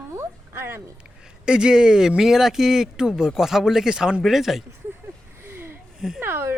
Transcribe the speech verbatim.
আম্মু আর আমি। এই যে মেয়েরা কি একটু কথা বললে কি সাউন্ড বেড়ে যায়? না